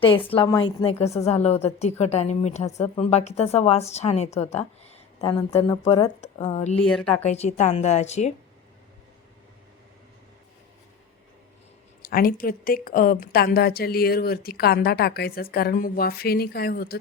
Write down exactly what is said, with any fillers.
टेस्टला माहीत नाही कसं झालं होतं तिखट आणि मिठाचं, पण बाकी त्याचा वास छान येत होता. त्यानंतरनं परत लेयर टाकायची तांदळाची आणि प्रत्येक तांदळाच्या लेयरवरती कांदा टाकायचाच, कारण मग वाफेने काय होतं